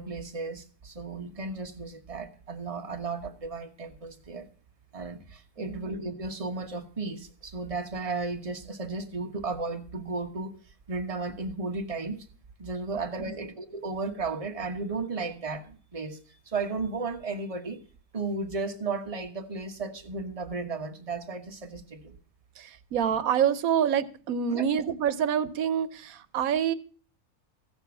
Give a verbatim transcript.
places, so you can just visit that. A lot, a lot of divine temples there, and it will give you so much of peace. So that's why I just suggest you to avoid to go to Vrindavan in holy times, just because otherwise it will be overcrowded, and you don't like that place. So I don't want anybody to just not like the place such Vrinda- Vrindavan. So that's why I just suggested you. Yeah, I also like, me as a person, I would think I